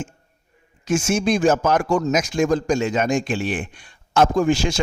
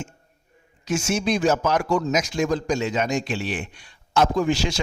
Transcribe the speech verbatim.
किसी भी व्यापार को नेक्स्ट लेवल पे ले जाने के लिए आपको विशेष